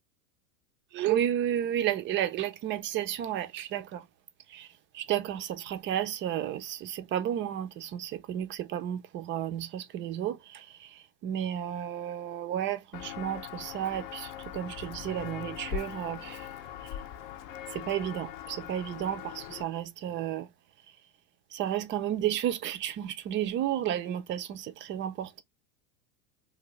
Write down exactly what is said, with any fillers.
Oui, oui, oui, oui, la, la- la climatisation, ouais, je suis d'accord. Je suis d'accord, ça te fracasse, euh, c'est c'est pas bon, hein. De toute façon, c'est connu que c'est pas bon pour euh, ne serait-ce que les os. Mais euh, ouais, franchement, entre ça et puis surtout, comme je te disais, la nourriture, euh, c'est pas évident. C'est pas évident parce que ça reste, euh, ça reste quand même des choses que tu manges tous les jours. L'alimentation, c'est très important.